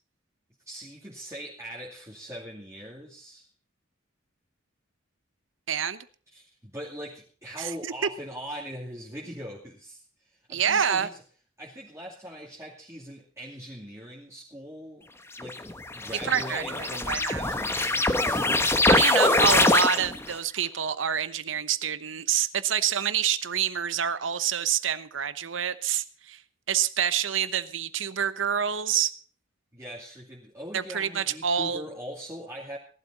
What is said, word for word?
So you could say addict for seven years. And? But, like, how off and on in his videos? Yeah. I think last time I checked, he's in engineering school. Like, he probably graduated by now. Funny enough, a lot of those people are engineering students. It's like so many streamers are also STEM graduates, especially the VTuber girls. Yeah, freaking. Oh, they're yeah, pretty much VTuber all. Also, I had